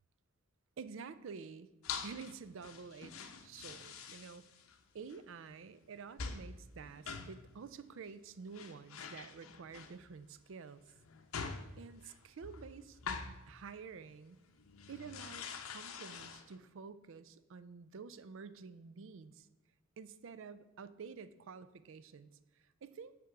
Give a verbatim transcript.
Exactly. And it's a double-edged sword. You know, A I, it automates tasks, it also creates new ones that require different skills. And skill-based hiring, it allows companies to focus on those emerging needs instead of outdated qualifications. I think